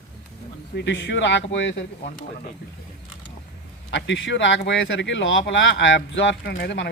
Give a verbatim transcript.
tissue రాకపోయేసరికి ఆ tissue రాకపోయేసరికి లోపల ఆ అబ్జార్ప్షన్ అనేది మనం